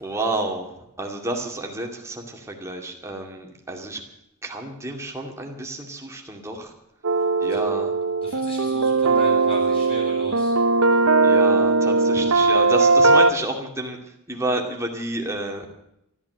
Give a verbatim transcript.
Wow, also das ist ein sehr interessanter Vergleich. Ähm, also ich kann dem schon ein bisschen zustimmen, doch. Ja, Das fühlt sich wie so Superman quasi schwerelos. ja, tatsächlich, ja. Das, das meinte ich auch mit dem über, über die, äh,